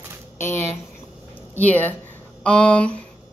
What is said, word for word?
And yeah, um